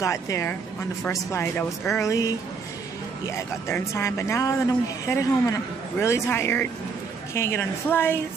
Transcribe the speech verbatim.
Got there on the first flight. That was early. Yeah, I got there in time, but now that I'm headed home and I'm really tired, can't get on the flight.